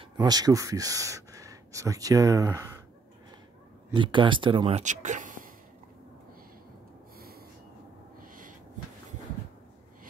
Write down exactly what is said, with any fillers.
Não acho que eu fiz. Isso aqui é Lycaste aromática.